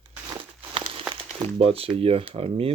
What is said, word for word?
Тут, бачите, є амін.